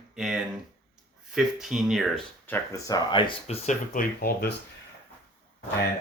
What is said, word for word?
in fifteen years. Check this out. I specifically pulled this, and